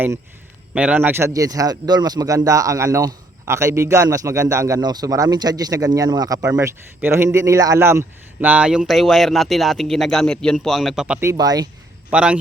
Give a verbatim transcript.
Mayroon nag-suggest ha, Dol, mas maganda ang ano, ah, kaibigan, mas maganda ang gano. So maraming suggest na ganyan mga ka-farmers. Pero hindi nila alam na yung tie wire natin na ating ginagamit, yun po ang nagpapatibay. Parang